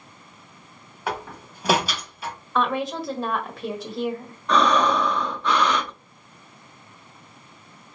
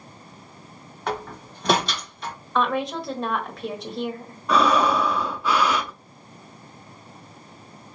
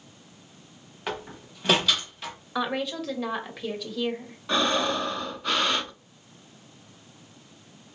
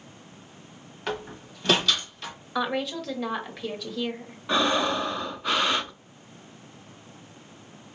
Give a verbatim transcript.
Aunt Rachel did not appear to hear her.